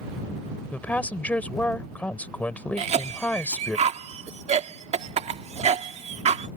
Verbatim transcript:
The passengers were, consequently, in high fear.